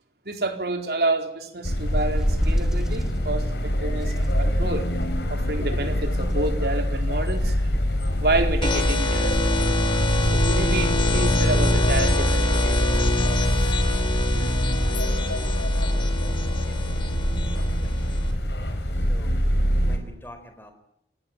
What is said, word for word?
This approach allows business to balance scalability, cost effectiveness, and control, offering the benefits of both development models while mitigating investment requirements. So, could you please please tell about the challenges and limitations of model? So when we talk about